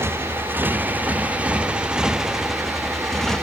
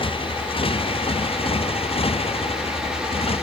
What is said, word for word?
(no speech)